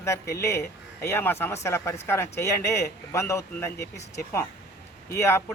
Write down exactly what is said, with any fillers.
దగ్గరికి వెళ్ళి అయ్యా మా సమస్యల పరిష్కారం చేయండి, ఇబ్బంది అవుతుందని చెప్పేసి చెప్పాం. ఈ అప్పుడు